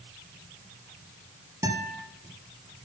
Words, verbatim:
(no speech)